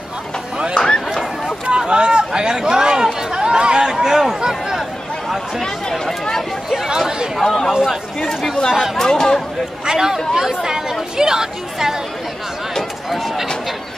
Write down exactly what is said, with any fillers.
What? What? I gotta go. I gotta go. I'll text you. I'll, I'll, I'll, excuse the people that have no hope. I don't do silent. You don't do silent.